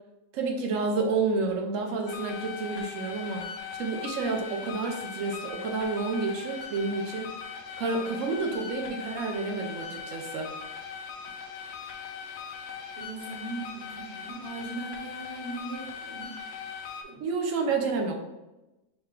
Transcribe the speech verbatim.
Tabii ki razı olmuyorum. Daha fazlasını hak ettiğimi düşünüyorum ama işte bu iş hayatı o kadar stresli, o kadar yoğun geçiyor ki benim için. Kar- kafamı da toplayıp bir karar veremedim açıkçası. İnsanın acilen karar vermeleri. Yok, şu an bir acelem yok.